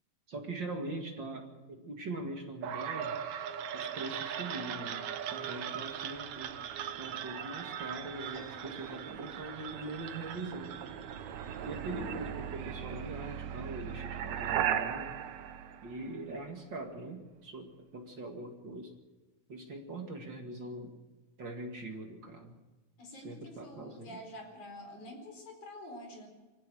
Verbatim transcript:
Só que geralmente tá, ultimamente na verdade, os preços subiram, né? Então tá assim, tá um pouco mais caro, e aí as pessoas acabam fazendo menos revisão. E é perigoso, porque o pessoal entra de carro e deixa de carro ligado, e é arriscado, né? Se acontecer alguma coisa. Por isso que é importante a revisão preventiva do carro. Mas sempre Sempre que tá for fazendo. viajar para, nem precisa ser para longe,